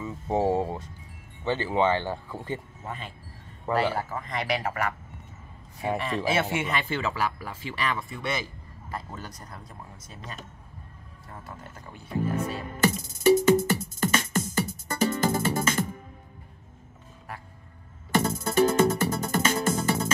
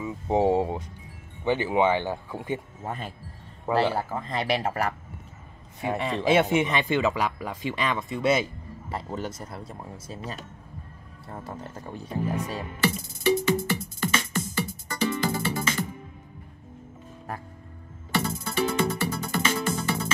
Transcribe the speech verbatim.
Pro với điệu ngoài là khủng khiếp, quá hay. Quá đây lợi. Là có hai ben độc lập, hai phiêu A, phiêu hai phiêu độc lập là phiêu A và phiêu B. Đây, Quỳnh Linh sẽ thử cho mọi người xem nha, cho toàn thể tất cả quý vị khán giả xem. Tắt.